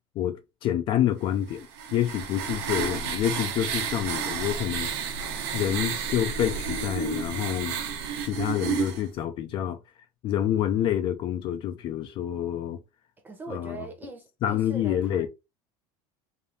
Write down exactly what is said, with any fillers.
我简单的观点，也许不是这样，也许就是像你的，有可能人就被取代了，然后其他人就去找比较人文类的工作，就比如说，可是我觉得艺术、呃、商业类。